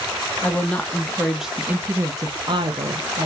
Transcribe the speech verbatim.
I will not encourage the impudence of either.